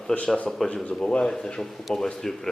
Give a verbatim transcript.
Хтось часто потім забувається, щоб купа майстрів